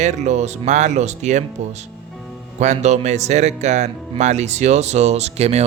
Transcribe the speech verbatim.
los malos tiempos, cuando me cercan maliciosos que me